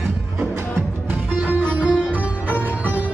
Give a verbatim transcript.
(no speech)